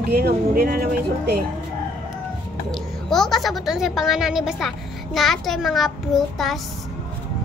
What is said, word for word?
Ginong, hindi na naman isulti. Oo, kasabuton sa panganan ni basta na ito yung mga prutas